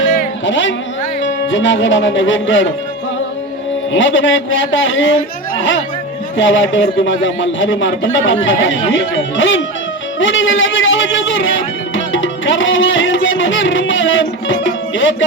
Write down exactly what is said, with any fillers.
कारण जुनागड आणि नवीनगड मधून एक वाटा आहे, त्या वाटेवरती माझा मल्हारी मार्तंड बांधला आहे. म्हणून पुणे जिल्ह्याचे गावाचे सुर करावा हे जन निर्मळ एक